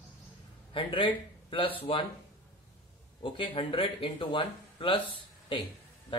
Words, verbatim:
Hundred plus one, okay, one hundred into one plus ten.